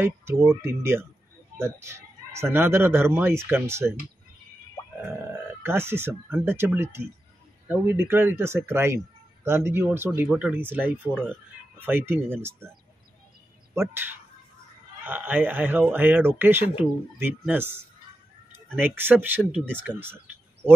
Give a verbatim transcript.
throughout India that Sanatana Dharma is concerned, uh, casteism, untouchability, now we declare it as a crime. Gandhiji also devoted his life for uh, fighting against that. But I, I, have, I had occasion to witness an exception to this concept.